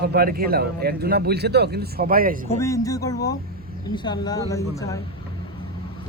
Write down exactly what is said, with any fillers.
বাড়ি খেলাও একজনা বলছে তো, কিন্তু সবাই আসবে, খুবই এনজয় করবো ইনশাআল্লাহ, আল্লাহ চায়।